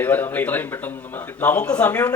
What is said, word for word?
നമുക്ക് സമയം